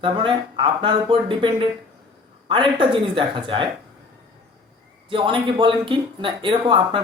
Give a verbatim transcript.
তার মানে আপনার উপর ডিপেন্ডেন্ট। আরেকটা জিনিস দেখা যায় যে অনেকে বলেন কি না এরকম আপনার